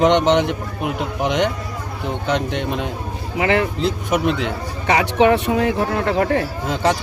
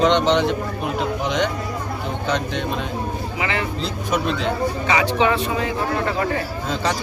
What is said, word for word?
বাড়া যে পোলটা পারে তো কারেন্টে মানে মানে লিক শর্ট মেরে কাজ করার সময় ঘটনাটা ঘটে। হ্যাঁ কাজ